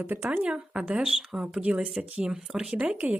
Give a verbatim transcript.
Питання, а де ж поділися ті орхідейки,